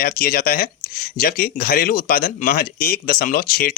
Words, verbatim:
आयात किया जाता है, जबकि घरेलू उत्पादन महज एक दशमलव छः